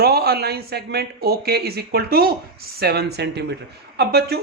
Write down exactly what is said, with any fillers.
Draw a line segment okay is equal to seven centimetre. अब बच्चों